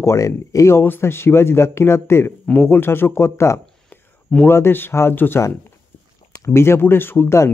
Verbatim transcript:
করেন। এই অবস্থায় শিবাজি দাক্ষিণাত্যের মোগল শাসককর্তা মুরাদের সাহায্য চান। বিজাপুরের সুলতান